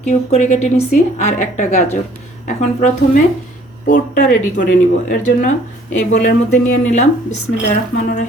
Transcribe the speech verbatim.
Cube করে কেটে নিছি আর একটা গাজর। এখন প্রথমে পুরটা রেডি করে নিব। এর জন্য এই বোলের মধ্যে নিয়ে নিলাম বিসমিল্লাহির রহমানির রহিম